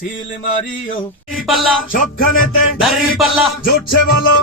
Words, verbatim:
তিল মারিও পাল্লা সবখানেতে দাঁড়ি পাল্লা জুটছে বলো।